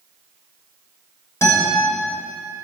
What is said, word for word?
(no speech)